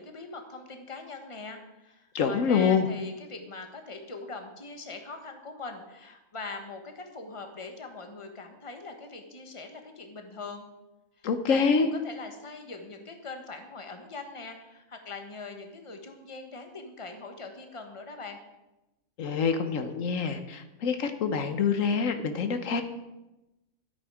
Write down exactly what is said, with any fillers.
cái bí mật thông tin cá nhân nè. Chuẩn Ngoài ra luôn. thì cái việc mà có thể chủ động chia sẻ khó khăn của mình và một cái cách phù hợp để cho mọi người cảm thấy là cái việc chia sẻ là cái chuyện bình thường. Ok. Bạn cũng có thể là xây dựng những cái kênh phản hồi ẩn danh nè, hoặc là nhờ những cái người trung gian đáng tin cậy hỗ trợ khi cần nữa đó bạn. Ê, công nhận nha. Mấy cái cách của bạn đưa ra á, mình thấy nó khá